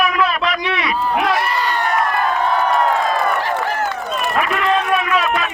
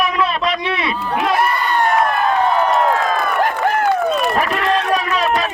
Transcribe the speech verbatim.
Bangno Bangi. Akhirnya